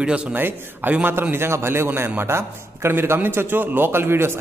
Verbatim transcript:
Videos ఉన్నాయి, అవి మాత్రం నిజంగా భలేగా ఉన్నాయన్నమాట. ఇక్కడ మీరు గమనించవచ్చు లోకల్ వీడియోస్